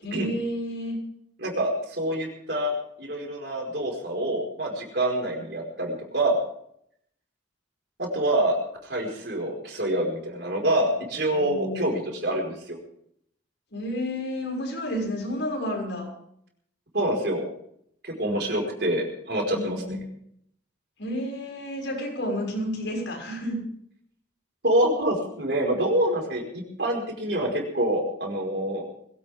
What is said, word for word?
ええ。なんか、そういったいろいろな動作を、まあ、時間内にやったりとか、あとは回数を競い合うみたいなのが、一応競技としてあるんですよ。ええ、面白いですね。そんなのがあるんだ。そうなんですよ。結構面白くて、ハマっちゃってますね。へえ、じゃあ結構ムキムキですか？そうですね。まあ、どうなんですかね。一般的には結構、あの